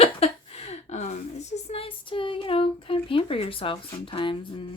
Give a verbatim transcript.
um, it's just nice to, you know, kind of pamper yourself sometimes and